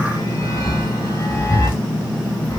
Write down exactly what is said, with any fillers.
(no speech)